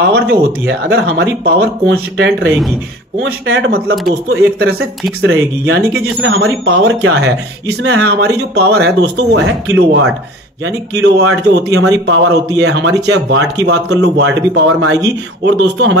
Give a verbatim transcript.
power जो होती है, अगर हमारी पावर कांस्टेंट रहेगी, कांस्टेंट मतलब दोस्तों एक तरह से फिक्स रहेगी, यानी कि जिसमें हमारी पावर क्या है, इसमें है हमारी जो पावर है दोस्तों वो है किलोवाट, यानी किलोवाट जो होती है हमारी पावर होती है, हमारी चाहे वाट की बात कर लो वाट भी पावर में आएगी, और दोस्तों हमारी